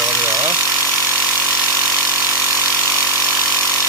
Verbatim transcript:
oluyor.